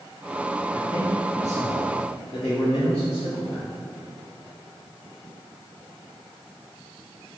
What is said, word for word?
Okay, awesome. That they were minnows instead of that.